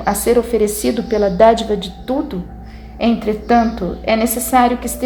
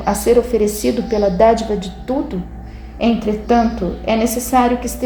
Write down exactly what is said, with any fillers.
a ser oferecido pela dádiva de tudo. Entretanto, é necessário que estejamos